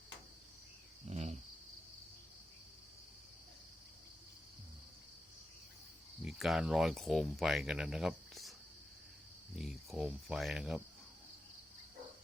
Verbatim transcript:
มีการลอยโคมไฟกันนะครับนี่โคมไฟนะครับ